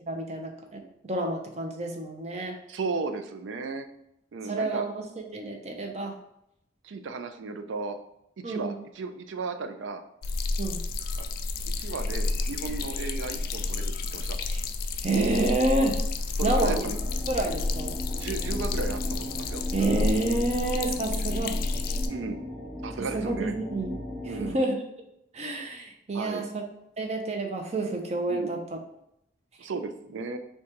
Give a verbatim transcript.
映画みたいなかドラマって感じですもんね。そうですね。うん、それはなんか、面白い出てれば。聞いた話によると、1話、うん。1、一話あたりが、うん。あいちわで日本の映画いっぽん撮れるって言ってました。へえ。それぐらいやっぱり何話ぐらいですか？ じゅう, じゅうわぐらいあったと思いますよ。ええ、さすが。うん。さすがですよさすがディズね。ニうん。ー。いやー、はい。それ出てれば夫婦共演だった。そうですね。